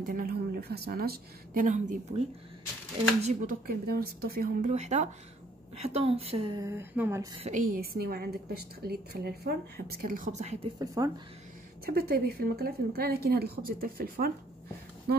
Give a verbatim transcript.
درنا لهم لو فاستاناج، درناهم دي بول. نجيبو دوك نبداو نصبطو فيهم بالوحده، نحطوهم في نورمال في اي سنيوه عندك باش تخليه تدخل الفرن. باسكو هذا الخبز راح يطيب في الفرن، تحبي طيبيه في المقله في المقله، لكن هذا الخبز يطيب في الفرن.